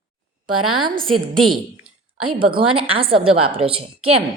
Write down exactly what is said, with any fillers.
પરામ સિદ્ધિ, અહીં ભગવાને આ શબ્દ વાપર્યો છે. કેમ?